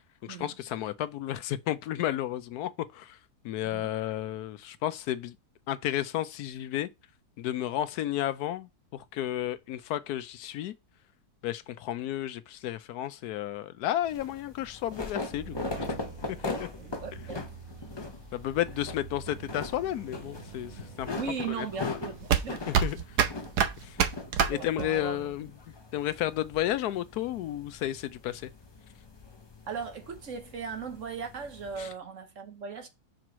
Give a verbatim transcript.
Donc je pense que ça m'aurait pas bouleversé non plus malheureusement. Mais euh, je pense que c'est bi- intéressant si j'y vais de me renseigner avant pour que une fois que j'y suis, ben, je comprends mieux, j'ai plus les références et euh, là il y a moyen que je sois bouleversé du coup. Ça peut être de se mettre dans cet état soi-même, mais bon, c'est c'est important de Oui, non, bien connaître. sûr. Et t'aimerais euh, t'aimerais faire d'autres voyages en moto ou ça y est, c'est du passé? Alors, écoute, j'ai fait un autre voyage. Euh, on a fait un autre voyage